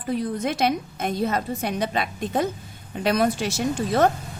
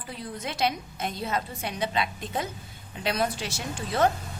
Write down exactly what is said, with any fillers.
to use it, and uh, you have to send the practical demonstration to your